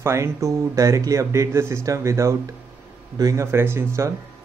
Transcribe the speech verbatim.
fine to directly update the system without doing a fresh install.